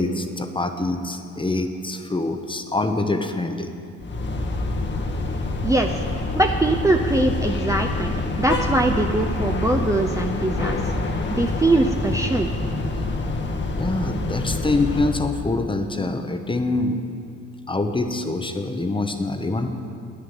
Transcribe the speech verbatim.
Eggs, chapatis, eggs, fruits, all budget friendly. Yes, but people crave excitement. That's why they go for burgers and pizzas. They feel special. Yeah, that's the influence of food culture. Eating out is social, emotional, even